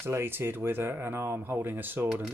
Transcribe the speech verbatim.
isolated with a, an arm holding a sword and